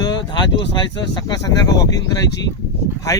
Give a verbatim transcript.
दहा दिवस राहायचं, सकाळ संध्याकाळ वॉकिंग करायची. हाय